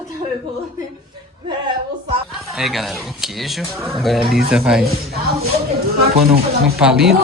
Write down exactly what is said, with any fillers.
Aí, galera, o queijo. Agora a Lisa vai pôr no, no palito.